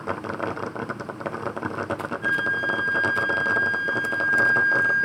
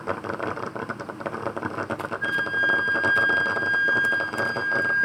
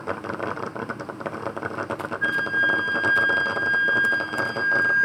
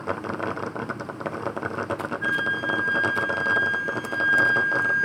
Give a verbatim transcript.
(no speech)